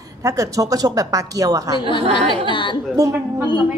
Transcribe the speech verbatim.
ถ้าเกิดชกก็ชกแบบปลาเกียวอะค่ะบุ้มมันจะไม่